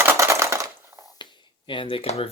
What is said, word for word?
and they can